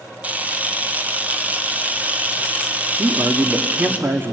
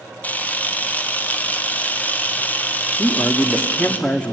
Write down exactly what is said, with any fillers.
Who argued that campfires